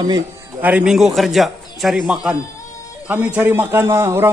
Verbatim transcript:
Kami hari Minggu kerja, cari makan. Kami cari makan orang